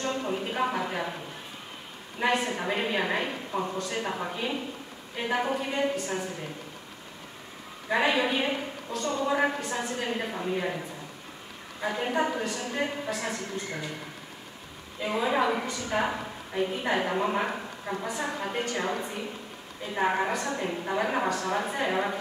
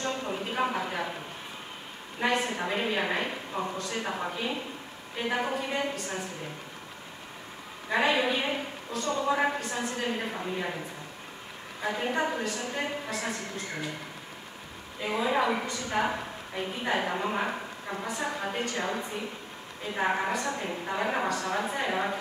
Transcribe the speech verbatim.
politikan parte hartu. Naiz eta bere bia nahi, Juan Jose eta Joaquin, etako kide izan ziren. Garai horiek oso gogorrak izan ziren nire familiarentzat. Atentatu desente pasan zituzten. Egoera hau ikusita, aitita eta mama, kanpasak jatetxea utzi eta Arrasaten taberna bat zabaltzea erabaki